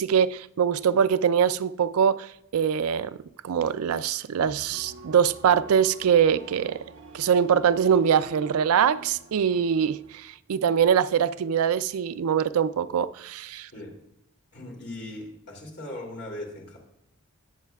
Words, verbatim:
sí que me gustó porque tenías un poco eh, como las, las dos partes que, que, que son importantes en un viaje, el relax y, y también el hacer actividades y, y moverte un poco. Sí. ¿Y has estado alguna vez en Japón?